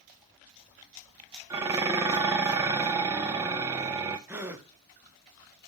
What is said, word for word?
(no speech)